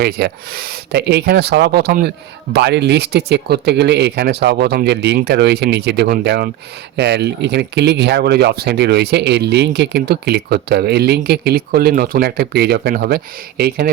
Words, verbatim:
হয়েছে। তাই এইখানে সর্বপ্রথম বাড়ির লিস্টে চেক করতে গেলে এখানে সর্বপ্রথম যে লিঙ্কটা রয়েছে নিচে দেখুন দেখুন এখানে ক্লিক হেয়ার বলে যে অপশানটি রয়েছে এই লিঙ্কে কিন্তু ক্লিক করতে হবে। এই লিঙ্কে ক্লিক করলে নতুন একটা পেজ ওপেন হবে। এইখানে